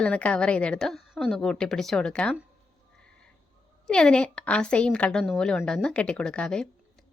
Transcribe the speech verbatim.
ഒന്ന് കവർ ചെയ്തെടുത്ത് ഒന്ന് കൂട്ടി പിടിച്ചു കൊടുക്കാം. ഇനി അതിന് ആ സെയിം കളർ നൂല് കൊണ്ടൊന്ന് കെട്ടിക്കൊടുക്കാവേ.